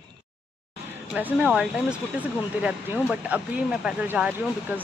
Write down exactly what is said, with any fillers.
वैसे मैं all time scooty से घूमती रहती हूँ, बट अभी मैं पैदल जा रही हूँ बिकॉज